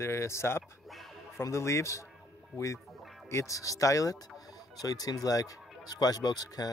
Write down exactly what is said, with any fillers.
the sap from the leaves with its stylet, so it seems like Squashbox can